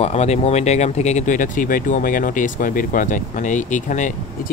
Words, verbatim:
আমাদের moment diagram থেকে কিন্তু এটা three by two omega not a square বের করা যায়, মানে এইখানে